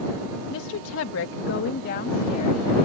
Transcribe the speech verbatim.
Mister Tebrick, going downstairs,